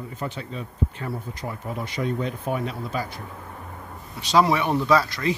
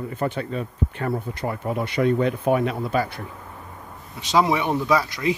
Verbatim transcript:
If I take the camera off the tripod, I'll show you where to find that on the battery. Somewhere on the battery